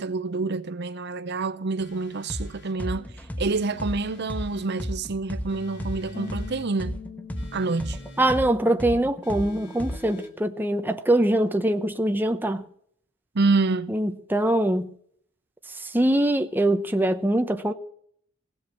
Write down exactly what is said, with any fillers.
muita gordura também não é legal, comida com muito açúcar também não. Eles recomendam, os médicos assim, recomendam comida com proteína à noite. Ah, não, proteína eu como, eu como sempre proteína. É porque eu janto, eu tenho o costume de jantar. Hum. Então, se eu tiver com muita fome,